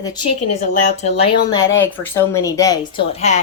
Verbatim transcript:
the chicken is allowed to lay on that egg for so many days till it hatches.